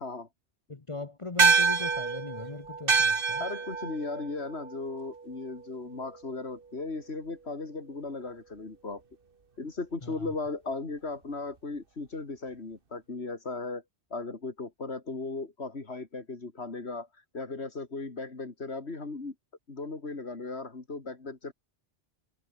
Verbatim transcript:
हाँ। तो टॉपर बन के भी कोई फायदा नहीं हुआ, मेरे को तो ऐसा लगता है। अरे कुछ नहीं यार, ये है ना जो ये जो मार्क्स वगैरह होते हैं, ये सिर्फ एक कागज का टुकड़ा लगा के चलो इनको आप। इनसे कुछ मतलब हाँ। आ, आगे का अपना कोई फ्यूचर डिसाइड नहीं होता कि ऐसा है। अगर कोई टॉपर है तो वो काफी हाई पैकेज उठा लेगा, या फिर ऐसा कोई बैक बेंचर है। अभी हम दोनों को ही लगा लो यार, हम तो बैक बेंचर